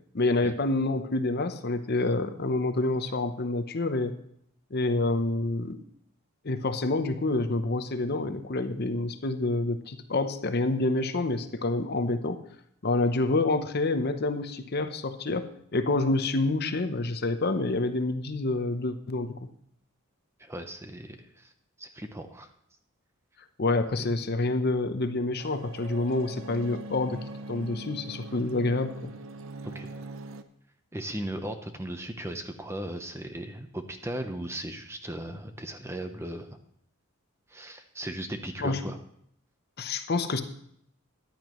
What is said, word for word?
Mais il n'y en avait pas non plus des masses. On était euh, à un moment donné, on sort en pleine nature et, et, euh, et forcément, du coup, je me brossais les dents. Et du coup, là, il y avait une espèce de, de petite horde. C'était rien de bien méchant, mais c'était quand même embêtant. Bah, on a dû re-rentrer, mettre la moustiquaire, sortir. Et quand je me suis mouché, bah, je ne savais pas, mais il y avait des mildises euh, dedans, du coup. Ouais, c'est c'est flippant. Ouais, après, c'est c'est rien de, de bien méchant. À partir du moment où c'est pas une horde qui te tombe dessus, c'est surtout désagréable, quoi. Ok. Et si une horde te tombe dessus, tu risques quoi? euh, C'est hôpital ou c'est juste euh, désagréable? euh, C'est juste des piqûres, Franchement, quoi. je pense que